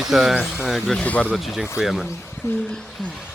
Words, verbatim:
Grzesiu, bardzo Ci dziękujemy.